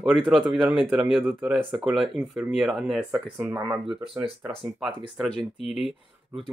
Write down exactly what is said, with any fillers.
Ho ritrovato finalmente la mia dottoressa con la infermiera annessa, che sono mamma due persone stra simpatiche, stra gentili. L'ultimo